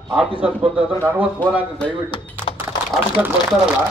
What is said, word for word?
Officers ಬಂದ್ರೆ ನನಗೊಂದು phone ಹಾಕಿ ದಯವಿಟ್ಟು. ಆಫೀಸರ್ಸ್ ಬರ್ತಾರಲ್ಲ